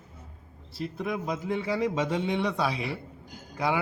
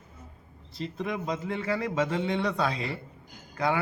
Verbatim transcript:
चित्र बदलेल का नाही, बदललेलंच आहे. कारण